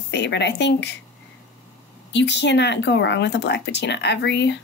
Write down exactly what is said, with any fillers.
favorite. I think you cannot go wrong with a black patina. Every